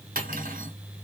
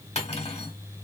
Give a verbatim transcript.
(no speech)